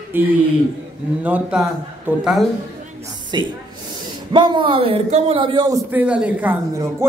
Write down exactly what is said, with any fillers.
Y nota total, sí. Vamos a ver, ¿cómo la vio usted, Alejandro?